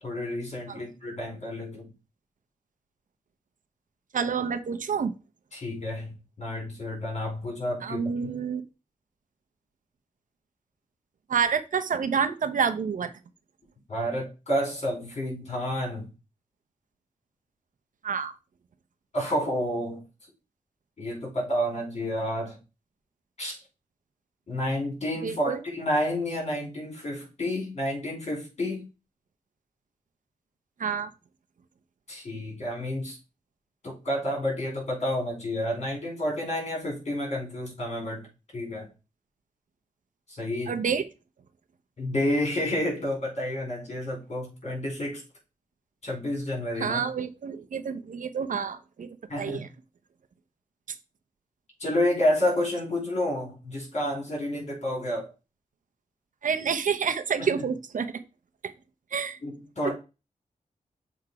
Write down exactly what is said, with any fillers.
थोड़े रिसेंटली हाँ। थोड़े टाइम पहले तो। चलो अब मैं पूछूं। ठीक है, ना इट्स योर टर्न, आप पूछो आपकी बारी। अम्म, भारत का संविधान कब लागू हुआ था? भारत का संविधान, हाँ। ओहो, ये तो पता होना चाहिए यार। बिल्कुल। नाइनटीन फोर्टी नाइन या नाइनटीन फिफ्टी, नाइनटीन फिफ्टी। हाँ। ठीक है, मींस तुक्का था बट ये तो पता होना चाहिए यार। नाइनटीन फोर्टी नाइन या फिफ्टी में कंफ्यूज था मैं, बट ठीक है सही। और डेट? डे तो पता ही होना चाहिए सबको, ट्वेंटी सिक्स, छब्बीस जनवरी ना। हाँ बिल्कुल, ये तो ये तो हाँ, ये तो पता ही है। चलो एक ऐसा क्वेश्चन पूछ लूं जिसका आंसर ही नहीं दे पाओगे आप। अरे नहीं, ऐसा क्यों पूछना है? थोड़ा